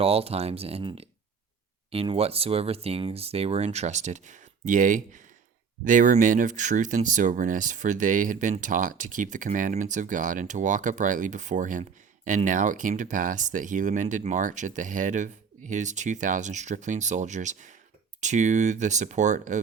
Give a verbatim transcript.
all times, and in whatsoever things they were entrusted. Yea, they were men of truth and soberness, for they had been taught to keep the commandments of God, and to walk uprightly before him. And now it came to pass that Helaman did march at the head of his two thousand stripling soldiers to the support of